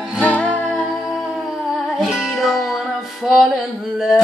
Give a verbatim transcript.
I don't wanna fall in love.